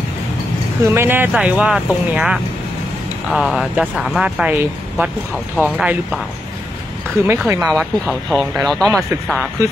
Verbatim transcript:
คือไม่แน่ใจว่าตรงเนี้ยจะสามารถไปวัดภูเขาทองได้หรือเปล่าคือไม่เคยมาวัดภูเขาทองแต่เราต้องมาศึกษาคือ